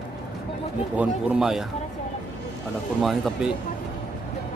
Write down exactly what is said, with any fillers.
Ini pohon kurma ya. Ada kurmanya tapi